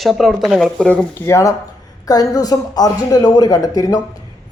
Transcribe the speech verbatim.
രക്ഷാപ്രവർത്തനങ്ങൾ പുരോഗമിക്കുകയാണ്. കഴിഞ്ഞ ദിവസം അർജുൻ്റെ ലോറി കണ്ടെത്തിയിരുന്നു.